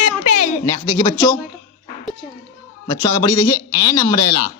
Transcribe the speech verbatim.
Apple. Next देखिए बच्चों, बच्चों आगे बढ़िए, देखिए एन अम्ब्रेला।